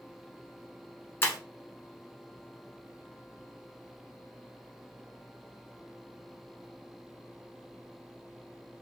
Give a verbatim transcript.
(no speech)